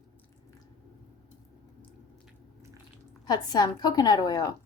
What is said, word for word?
Put some coconut oil.